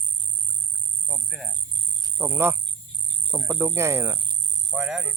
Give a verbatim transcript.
ต้มสิแหละต้มเนาะต้มปลาดุกไงน่ะพอแล้วดิ